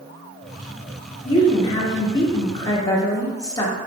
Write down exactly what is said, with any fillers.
You can have been beaten, cried Beverly. Stop.